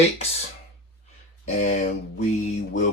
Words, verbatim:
and we will